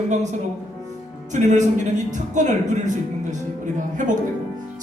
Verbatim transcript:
영광스러운 주님을 섬기는 이 특권을 누릴 수 있는 것이 우리가 회복되고